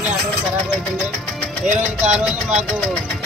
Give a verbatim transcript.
Road ఖరాబ్ అవుతుంది. ఏ రోజుకి ఆ రోజు మాకు